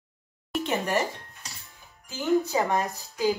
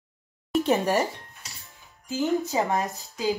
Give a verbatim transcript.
के अंदर तीन चम्मच टेबल